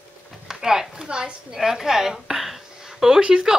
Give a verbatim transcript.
Right. Okay. Oh, she's got